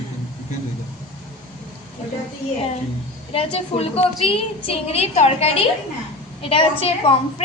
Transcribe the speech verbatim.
এটা হচ্ছে ফুলকপি চিংড়ি তরকারি, এটা হচ্ছে পমফ্রেট।